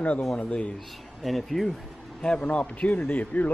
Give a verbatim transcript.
Another one of these, and if you have an opportunity, if you're